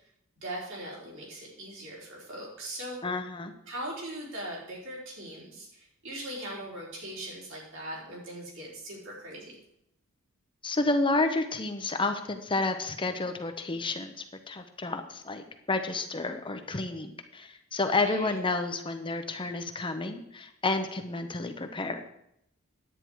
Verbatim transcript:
definitely makes it easier for folks. So, Uh-huh. how do the bigger teams usually handle rotations like that when things get super crazy? So the larger teams often set up scheduled rotations for tough jobs like register or cleaning. So everyone Right. knows when their turn is coming and can mentally prepare.